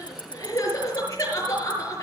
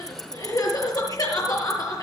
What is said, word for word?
(no speech)